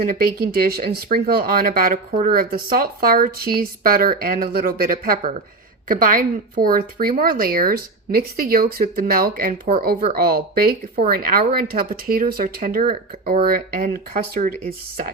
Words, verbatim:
in a baking dish and sprinkle on about a quarter of the salt, flour, cheese, butter, and a little bit of pepper. Combine for three more layers, mix the yolks with the milk, and pour over all. Bake for an hour until potatoes are tender or and custard is set.